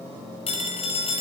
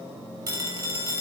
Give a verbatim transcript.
(no speech)